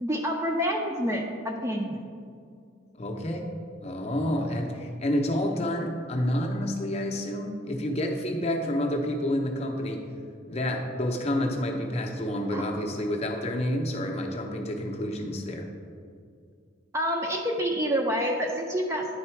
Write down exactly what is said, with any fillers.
The upper management opinion. Okay. Oh, and and it's all done anonymously, I assume? If you get feedback from other people in the company, that those comments might be passed along, but obviously without their names, or am I jumping to conclusions there? Um, it could be either way, but since you've got